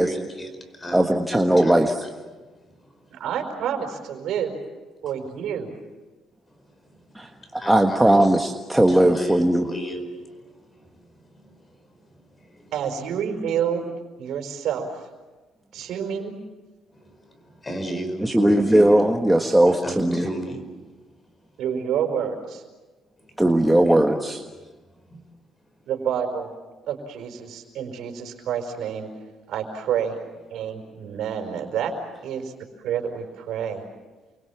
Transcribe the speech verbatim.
of eternal life. I promise to live for you. I promise to live for you. As you reveal yourself to me. As you, As you reveal yourself to me. Through your words. Through your words. The Bible of Jesus, in Jesus Christ's name, I pray. Amen. That is the prayer that we pray.